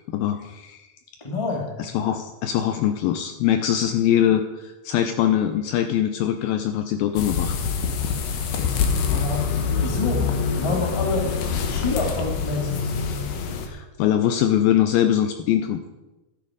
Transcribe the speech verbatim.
Aber genau. es, war hoff- es war hoffnungslos. Maxis ist in jede Zeitspanne und Zeitlinie zurückgereist und hat sie dort umgebracht. Wieso? Warum alle Schüler von Maxis? Weil er wusste, wir würden dasselbe sonst mit ihm tun.